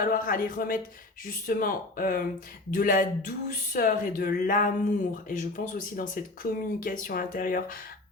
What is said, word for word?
falloir aller remettre justement euh, de la douceur et de l'amour, et je pense aussi dans cette communication intérieure